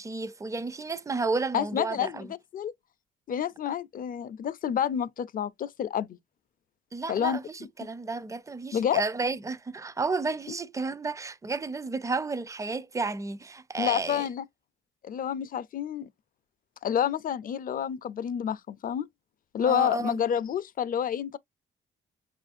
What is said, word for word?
شيف، ويعني في ناس مهوّلة أنا سمعت الموضوع ده ناس أوي. بتغسل في ناس سمعت آه، بتغسل بعد ما بتطلع وبتغسل قبل. لأ، فاللي هو لأ، ما انت فيش الكلام ده، بجد ما فيش بجد الكلام ده يا جماعة آه والله ما فيش الكلام ده، بجد الناس بتهوّل الحياة يعني لا آآ فعلا، اللي هو مش عارفين، اللي هو مثلا ايه، اللي هو مكبرين دماغهم، فاهمة؟ اللي آه، هو ما آه. جربوش، فاللي هو ايه، انت